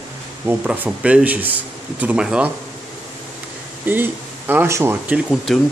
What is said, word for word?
vão para fanpages e tudo mais lá e acham aquele conteúdo